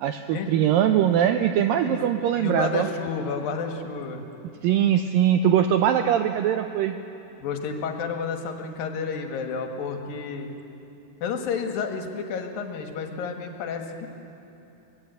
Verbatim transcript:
Acho que o triângulo, né? E tem mais um que eu não tô lembrado. E o guarda-chuva, o guarda-chuva. Sim, sim. Tu gostou mais daquela brincadeira, foi? Gostei pra caramba dessa brincadeira aí, velho. Porque... eu não sei explicar exatamente, mas pra mim parece que